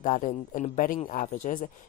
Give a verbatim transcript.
that in, in betting averages,